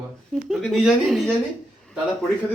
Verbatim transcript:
তোকে নিয়ে জানি নিয়ে জানি দাদা পরীক্ষা